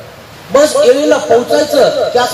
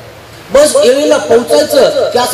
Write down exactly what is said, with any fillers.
बस येळीला पोहोचायचं.